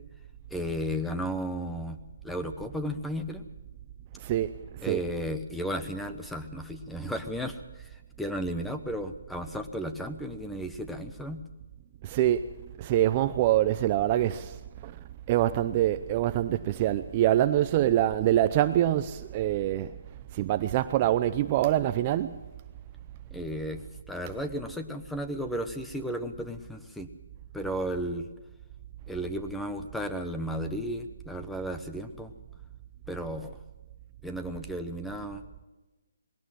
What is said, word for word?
eh, ganó la Eurocopa con España, creo. Sí, sí. Eh, y llegó a la final, o sea, no fui, llegó a la final, quedaron eliminados, pero avanzó harto en la Champions y tiene diecisiete años solamente. Sí, sí, es buen jugador ese, la verdad que es, es bastante, es bastante especial. Y hablando de eso de la, de la Champions, eh, ¿simpatizás por algún equipo ahora en la final? Eh, la verdad que no soy tan fanático, pero sí sigo la competencia en sí. Pero el, el equipo que más me gusta era el Madrid, la verdad, de hace tiempo. Pero viendo cómo quedó eliminado,